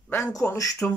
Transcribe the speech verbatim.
Ben konuştum.